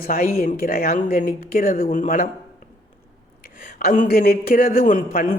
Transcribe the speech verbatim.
சாயி என்கிறாய். அங்கு நிற்கிறது உன் மனம், அங்கு நிற்கிறது உன் பண்பு.